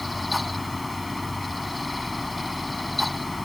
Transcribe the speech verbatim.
(no speech)